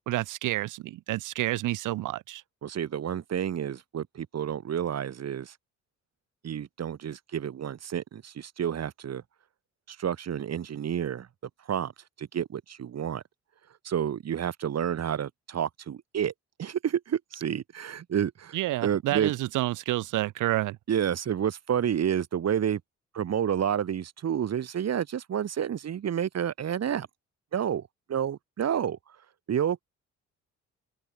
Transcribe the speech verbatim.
Well, that scares me. That scares me so much. Well, see, the one thing is what people don't realize is you don't just give it one sentence. You still have to structure and engineer the prompt to get what you want. So you have to learn how to talk to it. See, it, Yeah, uh, that they is its own skill set, correct. yes, and what's funny is the way they promote a lot of these tools, they say, "Yeah, just one sentence and you can make a an app." No, no, no. The old